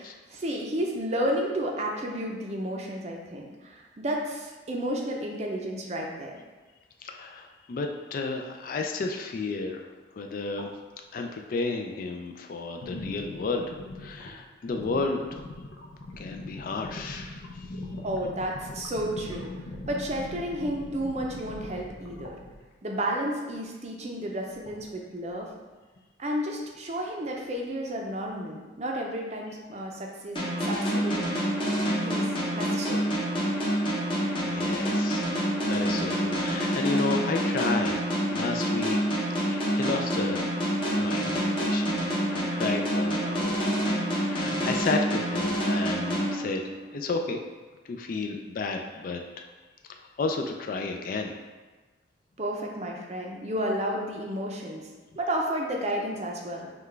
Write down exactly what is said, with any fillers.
See, he's learning to attribute the emotions, I think. That's emotional intelligence right there. But uh, I still fear whether I'm preparing him for the real world. The world can be harsh. Oh, that's so true. But sheltering him too much won't help either. The balance is teaching the resilience with love and just show him that failures are normal. Not every time uh, success, succeeding is necessary. Yes, that is so true. And you know, I tried. Last week, he lost a annoying competition right from the start. I sat with him and said, it's okay to feel bad, but also to try again. Perfect, my friend. You allowed the emotions, but offered the guidance as well.